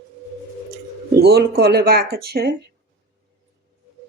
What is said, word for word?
गोल कऽ लेबाक छै।